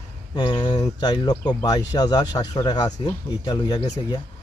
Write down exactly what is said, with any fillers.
চার লক্ষ বাইশ হাজার সাতশো টাকা আছে, এইটা লইয়া গেছে গিয়া।